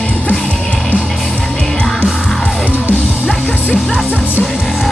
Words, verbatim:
Fading in the night, like a ship lost of